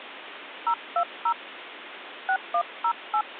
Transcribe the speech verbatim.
(no speech)